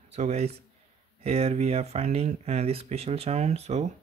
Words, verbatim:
So guys, here we are finding uh, this special sound. So